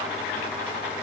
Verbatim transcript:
(no speech)